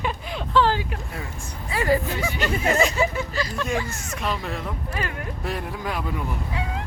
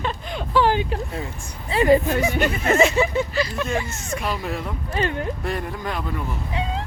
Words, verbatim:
Harika. Evet. Evet. Bilgi siz kalmayalım. Evet. Beğenelim ve abone olalım. Evet.